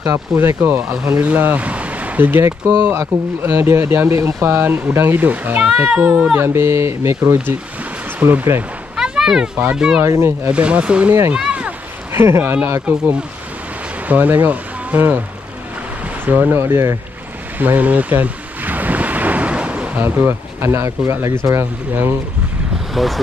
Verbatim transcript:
Kerapu saya ko, alhamdulillah tiga ekor aku uh, dia dia ambil umpan udang hidup. Uh, seko dia ambil makroji sepuluh gram. Oh, padu hari ni. Abang masuk ni kan. Anak aku pun korang tengok. Ha. Seronok dia main dengan ikan. Ha tu lah. Anak aku lagi seorang yang bawa